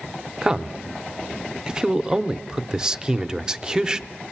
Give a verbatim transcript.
Come, if you will only put this scheme into execution,